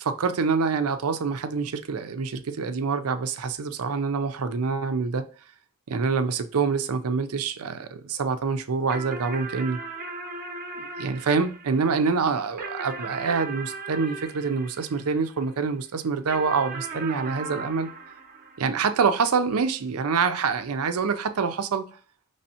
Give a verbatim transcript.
فكّرت إن أنا يعني أتواصل مع حد من شرك من شركتي القديمة وأرجع، بس حسّيت بصراحة إن أنا مُحرَج إن أنا أعمل ده، يعني أنا لمّا سِبتهم لسه ما كمّلتش آآ سبعة، تمن شهور وعايز أرجع لهم تاني، يعني فاهم؟ إنّما إن أنا أ أبقى قاعد مستنّي فكرة إن مستثمر تاني يدخل مكان المستثمر ده وأقعد مستنّي على هذا الأمل، يعني حتى لو حصل ماشي، يعني أنا ح يعني عايز أقول لك حتى لو حصل